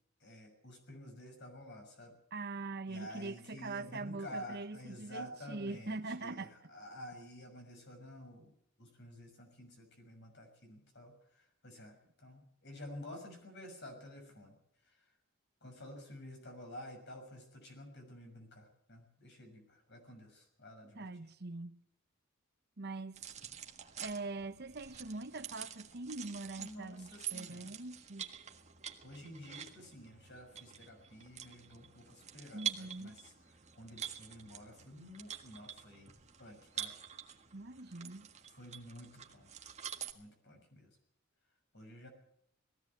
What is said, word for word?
É, os primos deles estavam lá, sabe? Ah, e E ele queria que você aí ia calasse a boca pra ele brincar, se divertir. exatamente. Aí a mãe deles falou, não, os primos deles estão aqui, não sei o que, minha irmã tá aqui e tal. Eu falei assim, ah, então, ele já não gosta de conversar no telefone. Quando falou que os primos deles estavam lá e tal, eu falei assim, tô tirando o dedo do meio brincar, né? Deixa ele ir, vai com Deus, vai lá divertir. Tadinho. Mas é, você sente muita falta, assim, de morar em cidade Nossa Senhora. diferente? Hoje em dia, tipo assim, eu já fiz terapia e me ajudou um pouco a superar, sabe? Uhum, Mas quando eles foram embora, foi muito, nossa, foi punk, tá? imagino. Foi muito punk, muito punk mesmo. Hoje eu já